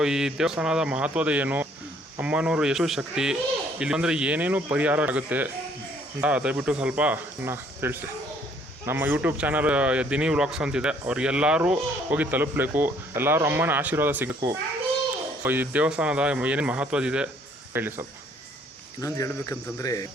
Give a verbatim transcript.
ಈ ದೇವಸ್ಥಾನದ ಮಹತ್ವದ ಏನು, ಅಮ್ಮನವರು ಎಷ್ಟು ಶಕ್ತಿ, ಇಲ್ಲಿ ಅಂದರೆ ಏನೇನು ಪರಿಹಾರ ಆಗುತ್ತೆ ಅಂತ ದಯವಿಟ್ಟು ಸ್ವಲ್ಪ ನಾ ತಿಳಿಸಿ. ನಮ್ಮ ಯೂಟ್ಯೂಬ್ ಚಾನಲ್ ದಿನಿ ವ್ಲಾಗ್ಸ್ ಅಂತಿದೆ, ಅವ್ರಿಗೆಲ್ಲರೂ ಹೋಗಿ ತಲುಪಬೇಕು, ಎಲ್ಲರೂ ಅಮ್ಮನ ಆಶೀರ್ವಾದ ಸಿಗಬೇಕು. ಈ ದೇವಸ್ಥಾನದ ಏನೇನು ಮಹತ್ವದಿದೆ ಹೇಳಿ ಸ್ವಲ್ಪ. ಇನ್ನೊಂದು ಹೇಳ್ಬೇಕಂತಂದರೆ